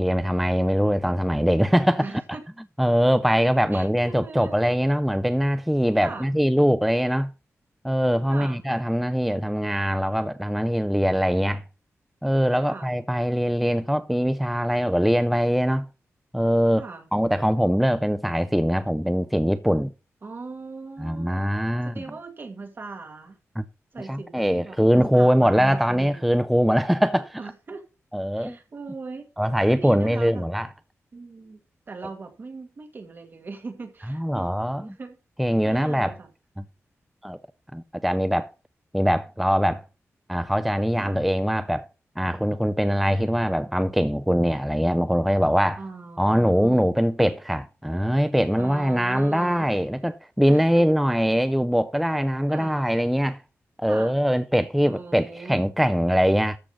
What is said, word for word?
เรียนไปทำไมยังไม่รู้เลยตอนสมัยเด็กเออไปก็แบบเหมือนเรียนจบจบอะไรเงี้ยเนาะเหมือนเป็นหน้าที่แบบหน้าค่ะที่ลูกอะไรเงี้ยเนาะเออพ่อค่ะแม่ก็ทำหน้าที่ทำงานเราก็แบบทำหน้าที่เรียนอะไรเงี้ยเออแล้วก็ค่ะไปไปเรียนเรียนเขาก็มีวิชาอะไรเราก็เรียนไปเนาะเออค่ะของแต่ของผมเลือกเป็นสายศิลป์ครับผมเป็นศิลป์ญี่ปุ่นอ๋ออ่า แสดงว่าเก่งภาษาอ่ะไม่ใช่สายศิลป์เก่งคืนครูภาษาไปหมดแล้วตอนนี้คืนครูหมดแล้วเออโอ้ยภาษาญี่ปุ่นนี่ดีนะคะแบบลืมหมดละอืมแต่เราแบบไม่ไม่เก่งอะไรเลย อ้าวเหรอเก่งอยู่นะแบบ ใช่ค่ะเอออาจารย์มีแบบมีแบบเราแบบอ่าเขาจะนิยามตัวเองว่าแบบอ่าคุณคุณเป็นอะไรคิดว่าแบบความเก่งของคุณเนี่ยอะไรเงี้ยบางคนเขาจะบอกว่าอ๋อ๋อหนูอหนูเป็นเป็ดค่ะเอ้ยเป็ดมันอ๋อว่ายน้ำได้แล้วก็บินได้นิดหน่อยอยู่บกก็ได้น้ำก็ได้ค่ะอะไรเงี้ยเออค่ะเป็นเป็ดที่โอ้เป็ดยแข็งแกร่งอะไรเงี้ย